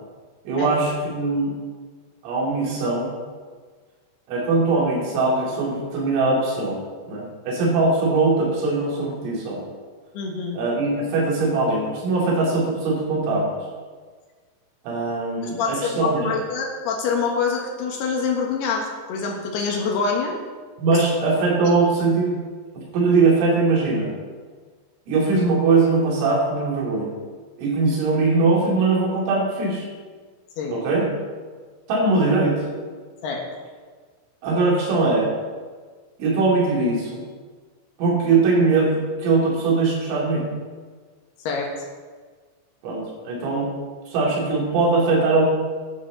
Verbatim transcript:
Eu acho que hum, a omissão, eh, quando tu omites algo é sobre determinada pessoa, né? É sempre algo sobre a outra pessoa e não sobre ti só. Ah, e afeta sempre alguém, porque se não afetasse outra pessoa, tu contavas. Mas Hum, pode a ser uma questão é, coisa pode ser uma coisa que tu estejas envergonhado. Por exemplo, tu tenhas vergonha. mas afeta o outro sentido. Quando eu digo afeta, imagina. Eu fiz uma coisa no passado que me envergonha. E conheci um amigo novo e não lhe vou contar o que fiz. Sim, Ok? Está no meu direito. certo. Agora a questão é, eu estou a omitir isso porque eu tenho medo que a outra pessoa deixe de gostar de mim. Certo. Pronto. Então, tu sabes que aquilo pode afetar